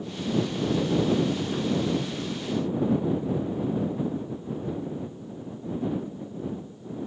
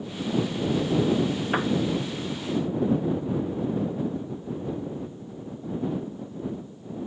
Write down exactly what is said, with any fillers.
(no speech)